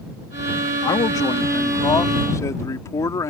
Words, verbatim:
I will join Pencroff, said the reporter.